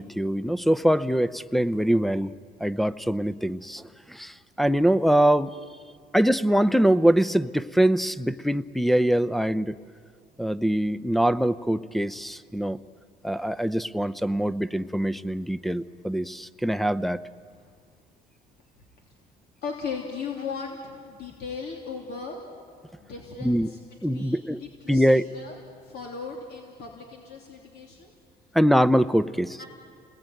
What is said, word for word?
with you. You know, so far you explained very well. I got so many things. And you know, uh, I just want to know what is the difference between P I L and uh, the normal court case. You know, uh, I, I just want some more bit information in detail for this. Can I have that? Okay, you want detail over difference between the P I procedure followed in public interest litigation and normal court case.